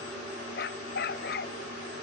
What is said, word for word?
(no speech)